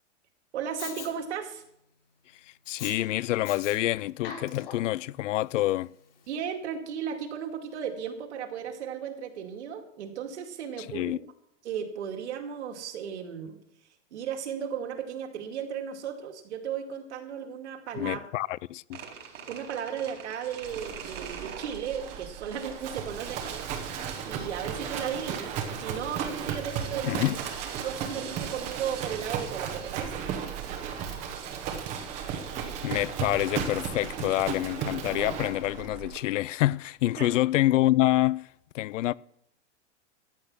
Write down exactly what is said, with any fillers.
Hola Santi, ¿cómo estás? Sí, Mirza, lo más de bien. ¿Y tú? ¿Qué tal tu noche? ¿Cómo va todo? Bien, tranquila, aquí con un poquito de tiempo para poder hacer algo entretenido. Y entonces se me ocurrió Sí. que podríamos em, ir haciendo como una pequeña trivia entre nosotros. Yo te voy contando alguna Me palabra, parece. una palabra de acá de, de- de Chile que solamente se conoce aquí. Y a ver si tú la adivinas. Y si no, obviamente yo te cuento de Chile. Tú haces lo mismo conmigo por el lado de Colombia, ¿te parece? Me parece perfecto, dale, me encantaría aprender algunas de Chile. Incluso tengo una, tengo una